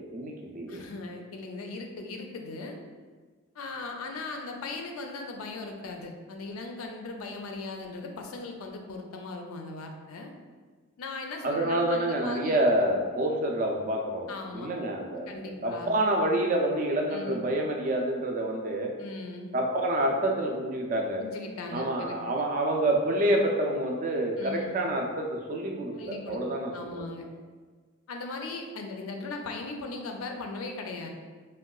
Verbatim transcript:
இன்னைக்கு எப்படி? இல்லைங்க. இருக்கு இருக்குது. ஆ ஆனா அந்த பையனுக்கு வந்து அந்த பயம் இருக்காது. அந்த இளங்கன்று பயம் அறியாதுன்றது பசங்களுக்கு வந்து பொருத்தமா இருக்கும் அந்த வார்த்தை. நான் என்ன அதனால சொல்றேன்னா, அந்த தானங்க நெறைய மாதிரி போஸ்டர்ல பார்க்குறோம். ஆமா. இல்லங்க அந்த கண்டிப்பா. தப்பான வழியில வந்து இளங்கன்று ம். பயமறியாதுன்றத வந்து, ம். தப்பான அர்த்தத்தில புரிஞ்சுக்கிட்டாங்க. புரிஞ்சுக்கிட்டாங்க. ஆமா. கரெக்ட். அவ அவங்க பிள்ளைய பெத்தவங்க வந்து ம். கரெக்ட்டான அர்த்தத்த சொல்லிக் குடுக்கல. சொல்லிக் குடுக்கல. அவ்வளோதான் நான் சொல்லுவேன். ஆமாங்க. அந்த மாரி அந்த இந்த இடத்துல நான் பையனையும், பொண்ணையும் கம்பேர் பண்ணவே கிடையாது.